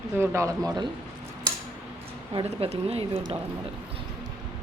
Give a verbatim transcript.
இது ஒரு dollar model. அடுத்து பார்த்திங்கன்னா இது ஒரு டாலர் மாடல்.